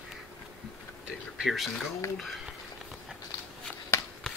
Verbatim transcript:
David Pearson Gold.